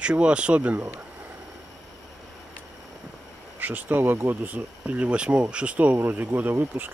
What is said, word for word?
Чего особенного? Шестого года или восьмого, шестого вроде года выпуска.